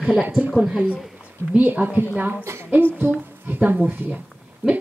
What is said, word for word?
خلقت لكم هالبيئة كلها انتم اهتموا فيها.